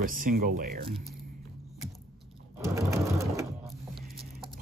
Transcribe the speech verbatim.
a single layer.